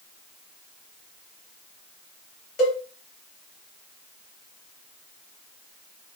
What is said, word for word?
(no speech)